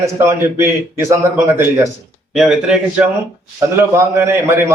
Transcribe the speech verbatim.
ఇస్తామని చెప్పి ఈ సందర్భంగా తెలియజేస్తాం. మేము వ్యతిరేకించాము. అందులో భాగంగానే మరి